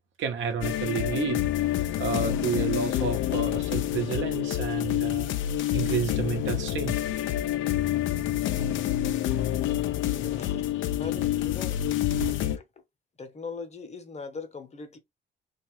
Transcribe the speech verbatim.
can ironically lead uh, to a loss of uh, self-resilience and uh, increased mental strain. Well, you know, technology is neither completely